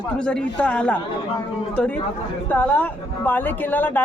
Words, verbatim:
शत्रू जरी इथं आला तरी त्याला बालेकिल्ल्याला